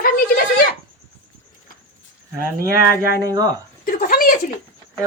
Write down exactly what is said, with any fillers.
নিয়ে চলে এসেছে। হ্যাঁ নিয়ে যায় নাই গো। তুই কোথায় নিয়ে গেছিলি?